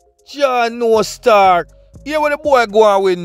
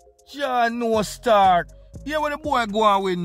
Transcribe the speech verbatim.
John no Stark. Here where the boy go on with